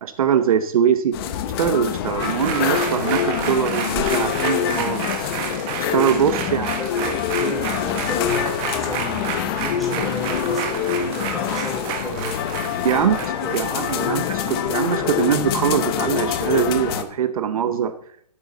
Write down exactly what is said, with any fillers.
اشتغل زي السويسي، اشتغل واشتغل، المهم يوفر مية دولار عشان اشتغل بص يعني. يا عم يا عم يا عم اسكت يا عم اسكت، الناس بتخلص بتعلق الشهادة دي على الحيطة لا مؤاخذة.